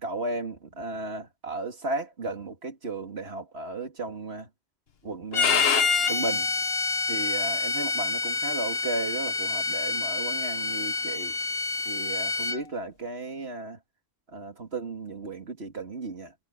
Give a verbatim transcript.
cậu em, ờ, ở sát gần một cái trường đại học ở trong, a, quận, ờ, Tân Bình, thì, à, em thấy mặt bằng nó cũng khá là OK, rất là phù hợp để mở quán ăn như chị. Thì, à, không biết là cái, a, ờ, thông tin nhượng quyền của chị cần những gì nha?